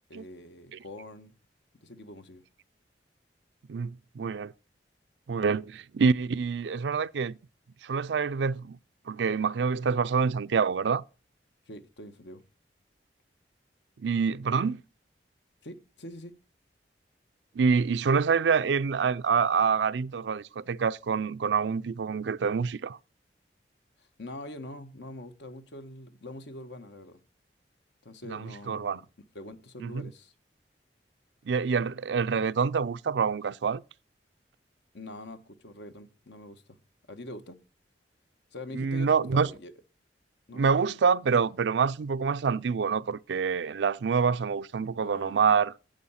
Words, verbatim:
eh, Korn, de ese tipo de música. Mm, muy bien, muy bien. Y, y es verdad que suele salir de... Porque imagino que estás basado en Santiago, ¿verdad? Sí, estoy en Santiago. Y, ¿perdón? Sí, sí, sí, sí. Y, y suele salir de- en, a, a- a garitos o a discotecas con, con algún tipo concreto de música. No, yo no, no me gusta mucho el- la música urbana, la verdad. La Entonces música no, urbana. no frecuento esos Ujú. lugares. ¿Y, y el, el reggaetón te gusta por algún casual? No, no escucho reggaetón, no me gusta. ¿A ti te gusta? O sea, me dijiste que te No, no gustaba, es- y- ¿no? me gusta, pero, pero más un poco más antiguo, ¿no? Porque en las nuevas me gusta un poco Don Ah, Omar,